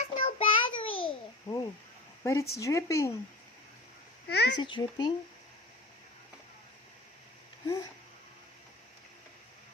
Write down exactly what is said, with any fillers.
There's no battery. Oh, but it's dripping. Huh? Is it dripping? Huh?